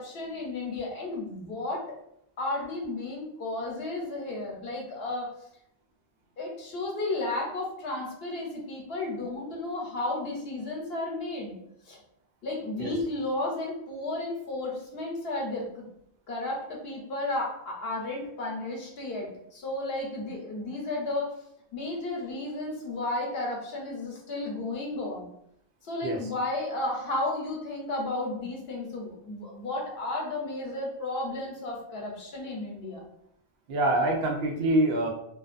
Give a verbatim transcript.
corruption in India, and what are the main causes here? Like, uh, it shows the lack of transparency. People don't know how decisions are made. Like, weak Yes. laws and poor enforcements are there. C- Corrupt people are, aren't punished yet. So, like, the, these are the major reasons why corruption is still going on. So, like, Yes. why, uh, how you think about these things? So, wh- what are the major problems of corruption in India? Yeah, I completely uh,